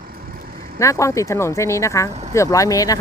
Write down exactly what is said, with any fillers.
หน้ากว้างติดถนนเส้นนี้นะคะเกือบร้อยเมตรนะคะ